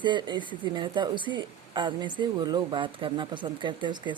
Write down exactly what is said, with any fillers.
से स्थिति में रहता है, उसी आदमी से वो लोग बात करना पसंद करते हैं, उसके